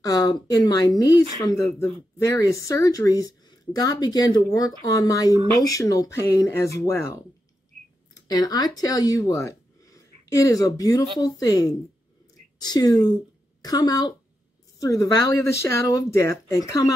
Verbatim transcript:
um, in my knees from the, the various surgeries, God began to work on my emotional pain as well. And I tell you what, it is a beautiful thing to come out through the valley of the shadow of death and come out